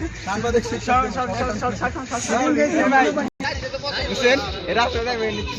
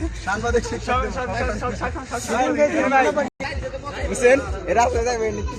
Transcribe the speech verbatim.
সাংবাদিক শিক্ষক